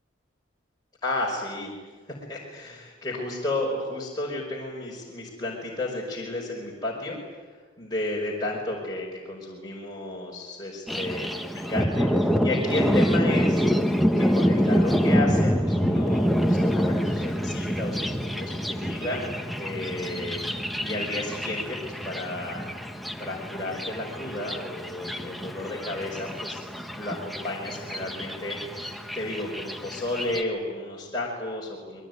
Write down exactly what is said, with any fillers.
Ah, sí. Que justo justo yo tengo mis mis plantitas de chiles en mi patio, de de tanto que que consumimos, este, picante. Y aquí el tema es que con el calor que hace, pues, obviamente se necesita un poquito de comida, eh, y al día siguiente, pues, para para curarte la cruda o el el dolor de cabeza, pues, lo acompañas generalmente, te digo, con un pozole o con unos tacos o con un